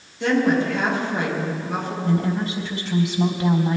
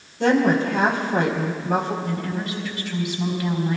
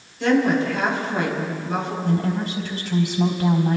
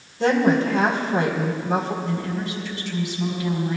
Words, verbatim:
Then with half-frightened, muffled And ever Sir Tristram smote down knight